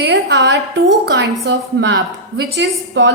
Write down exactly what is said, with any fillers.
There are two kinds of map, which is